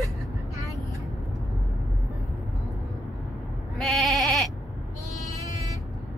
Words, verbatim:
mẹ